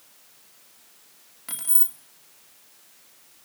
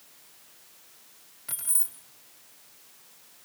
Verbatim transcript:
(no speech)